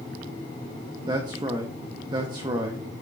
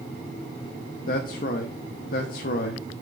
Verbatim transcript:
That's right. That's right.